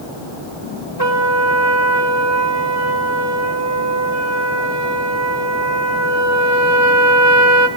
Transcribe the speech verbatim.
(no speech)